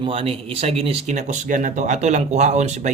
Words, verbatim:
mo ani isa ginis kinakusgan na to ato lang kuhaon si